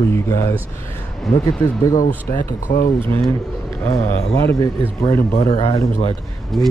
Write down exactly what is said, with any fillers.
for you guys. Look at this big old stack of clothes, man. Uh, a lot of it is bread and butter items like